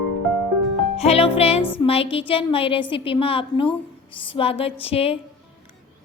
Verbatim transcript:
Hello friends, my kitchen my રેસિપીમાં આપનું સ્વાગત છે।